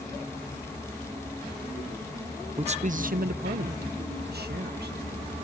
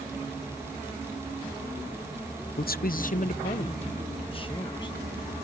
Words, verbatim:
What squeezes him into partying? Shoot.